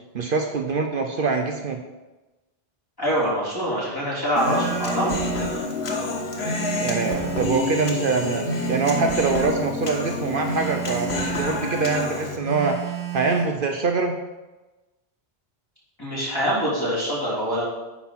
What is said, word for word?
مش فاسكو الدموع دي مفصولة عن جسمه؟ ايوه مفصوله، عشان كده كان شايلها على راسه بعضها. يعني طب هو كده مش ه- يعني هو حتى لو راسه مفصولة عن جسمه ومعاه حجر، فالدموع دي كده يعني تحس إن هو هينبت زي الشجرة؟ مش هينبت زي الشجره هو